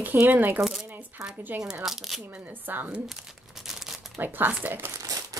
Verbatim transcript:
It came in like a really nice packaging, and then it also came in this um like plastic